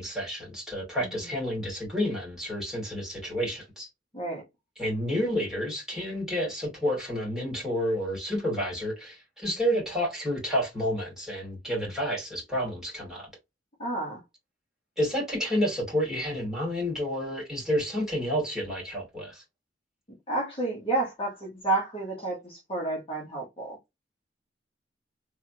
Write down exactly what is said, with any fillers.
sessions to practice handling disagreements or sensitive situations. Right. And new leaders can get support from a mentor or supervisor who's there to talk through tough moments and give advice as problems come up. Ah. Is that the kind of support you had in mind, or is there something else you'd like help with? Actually, yes, that's exactly the type of support I'd find helpful.